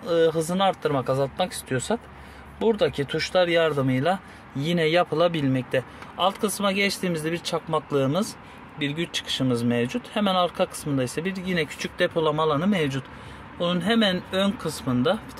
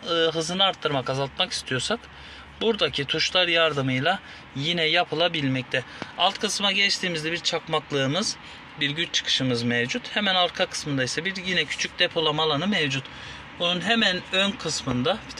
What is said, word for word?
e, hızını arttırmak, azaltmak istiyorsak buradaki tuşlar yardımıyla yine yapılabilmekte. Alt kısma geçtiğimizde bir çakmaklığımız, bir güç çıkışımız mevcut. Hemen arka kısmında ise bir yine küçük depolama alanı mevcut. Bunun hemen ön kısmında